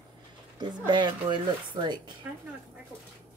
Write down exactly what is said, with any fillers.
this bad boy looks like.